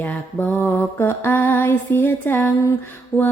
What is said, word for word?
อยากบอกก็อายเสียจังว่า